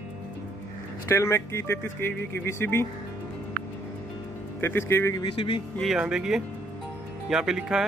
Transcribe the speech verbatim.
स्टेलमैक की तैंतीस के वी की वीसीबी, तैंतीस के वी की वीसीबी, ये यहाँ देखिए यहाँ पे लिखा है